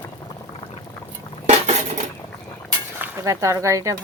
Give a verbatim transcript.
এবার তরকারিটা